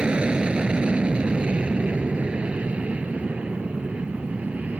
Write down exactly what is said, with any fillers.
(no speech)